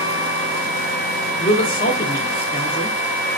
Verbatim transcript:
A little bit salted meat, Andrew.